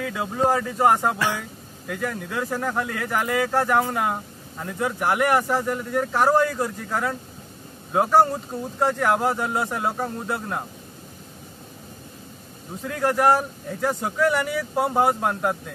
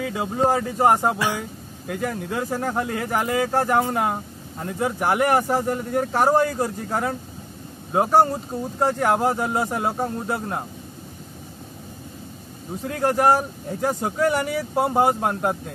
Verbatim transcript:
W R टीचो आसा पळय त्याच्या निदर्शना खाली हे जाले का जावं ना आणि जर जाले आसा जाल्यार तेजेर कारवाई करची कारण लोकांक उदक उदकाची अभाव जाल्लो आसा लोकांक उदक ना। दुसरी गजाल हेच्या सकयल आनी एक पंप हाऊस बांदतात ते